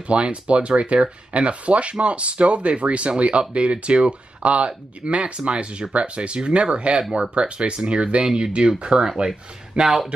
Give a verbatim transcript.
appliance plugs right there. And the flush mount stove they've recently updated to uh, maximizes your prep space. You've never had more prep space in here than you do currently. Now,